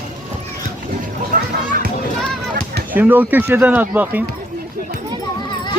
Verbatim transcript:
Şimdi o köşeden at bakayım.